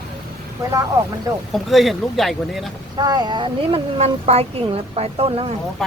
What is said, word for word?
เวลาออกมันดกผมเคยเห็นลูกใหญ่กว่านี้นะใช่อันนี้มันมันปลายกิ่งและปลายต้นแล้วไง